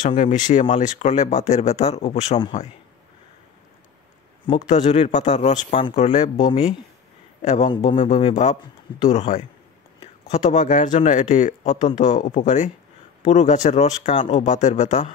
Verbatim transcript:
সঙ্গে মিশিয়ে মালিশ করলে বাতের ব্যথার উপশম হয়। মুক্তাঝুরির পাতার রস পান করলে বমি এবং বমি বমি ভাব দূর হয়। ক্ষত বা গায়ের জন্য এটি অত্যন্ত উপকারী। পুরো গাছের রস কান ও বাতের ব্যথা